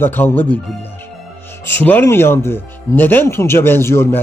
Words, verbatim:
da kanlı bülbüller. Sular mı yandı? Neden tunca benziyor